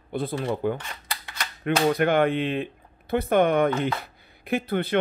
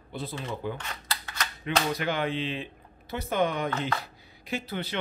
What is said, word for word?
어쩔 수 없는 것 같고요. 그리고 제가 이 토이스타 이 케이 투 시험